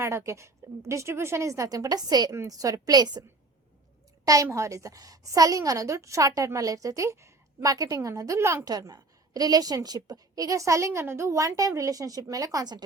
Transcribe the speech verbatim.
okay, distribution is nothing but a say, sorry place, time horizon. Selling another short term ಅಲ್ಲಿ ಇರ್ತೈತಿ, marketing ಅನ್ನೋದು long term. Relationship, ಈಗ selling ಅನ್ನೋದು one time relationship ಮೇಲೆ concentrate